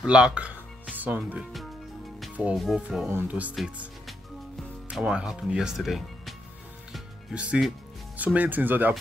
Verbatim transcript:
Black Sunday for Vote for Ondo State. That one happened yesterday. You see, so many things that happened.